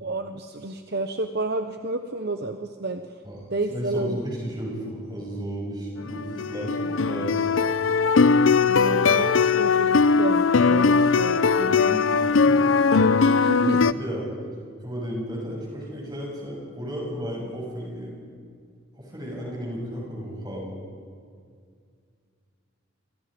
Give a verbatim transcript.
Boah, dann bist du richtig Cash. Stell dir vor, eine halbe Stunde hüpfen, das ist einfach so dein Ja. Vielleicht sogar so Daily-Salary. richtig hüpfen. Also so nicht dieses leichte Normal. Das wäre natürlich geil. Ja, kann man dem Wetter entsprechend gekleidet sein oder immer einen auffällige, auffällig angenehmen Körpergeruch haben.